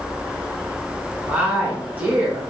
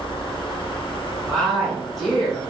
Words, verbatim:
My dear.